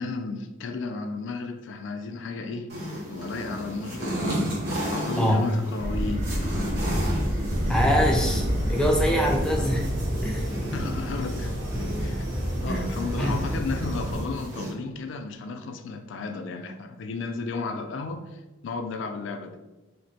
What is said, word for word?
لمّا بنتكلم عن المغرب فإحنا عايزين حاجة إيه، تبقى لايقة على المود بتاعنا، إجابة اه كروية. عاش. إجابة صحيحة هندسة. أبدًا. آه، الحمد لله أعتقد إن إحنا لو فضلنا مطولين كده مش هنخلص من التعادل، يعني إحنا محتاجين ننزل يوم على القهوة نقعد نلعب اللعبة دي.